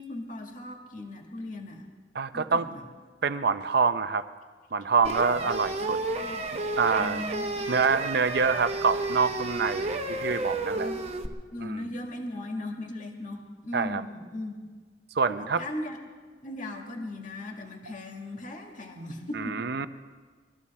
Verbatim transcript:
คุณปอชอบกินนะทุเรียนอ่ะอ่ะก็ต้องเป็นหมอนทองนะครับหมอนทองก็อร่อยสุดอ่าเนื้อเนื้อเยอะครับกรอบนอกนุ่มในที่พี่บอกนั่นแหละเนื้อเยอะเม็ดน้อยเนาะเม็ดเล็กเนาะใช่ครับส่วนถ้าก้านยาวก้านยาวก็ดีนะแต่มันแพงแพงแพงอืม